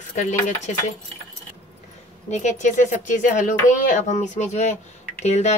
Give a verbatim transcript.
Mix कर लेंगे अच्छे से। देखिए अच्छे से सब चीज़ें हल हो गई हैं। अब हम इसमें जो है तेल डाल